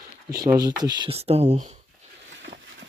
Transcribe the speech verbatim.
Myślała, że coś się stało.